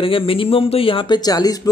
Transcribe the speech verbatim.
minimum तो यहाँ पे चालीस